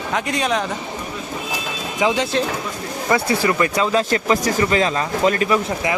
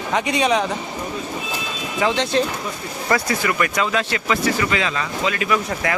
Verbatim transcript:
हा किती गेला दादा? चौदाशे पस्तीस रुपये चौदाशे पस्तीस रुपये झाला. क्वालिटी बघू शकता.